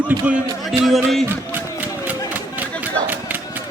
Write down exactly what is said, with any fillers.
Beautiful delivery.